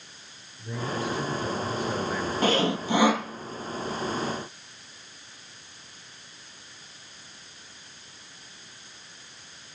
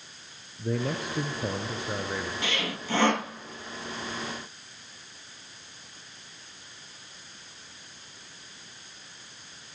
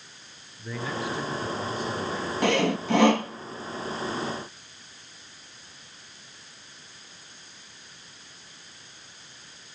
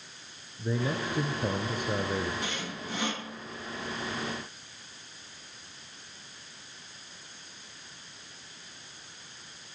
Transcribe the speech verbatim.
They next inform the surveyors.